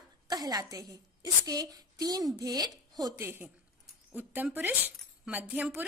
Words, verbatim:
कहलाते हैं। इसके तीन भेद होते हैं, उत्तम पुरुष, मध्यम पुरुष